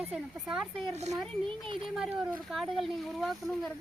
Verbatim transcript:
செய்யணும். இப்போ சார் செய்கிறது மாதிரி நீங்கள் இதே மாதிரி ஒரு ஒரு காடுகள் நீங்கள் உருவாக்கணுங்கிறது